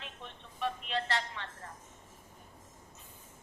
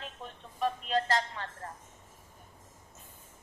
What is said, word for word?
કોઈ ચુંબકીય તાપમાત્રા